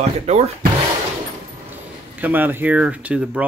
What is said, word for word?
Pocket door. Come out of here to the broad